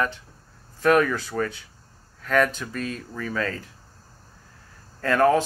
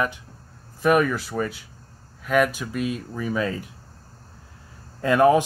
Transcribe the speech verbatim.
that failure switch had to be remade. And also